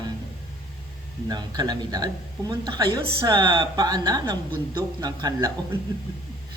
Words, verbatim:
ng kalamidad, pumunta kayo sa paanan ng bundok ng Kanlaon.